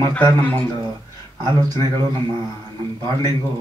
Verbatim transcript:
ಮಾಡ್ತಾ ನಮ್ಮ ಒಂದು ಆಲೋಚನೆಗಳು ನಮ್ಮ ನಮ್ಮ ಬಾಂಡಿಂಗು